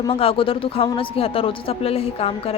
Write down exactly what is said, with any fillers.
मग अगोदर तू खाऊनच घे, आता रोजच आपल्याला हे काम करायचं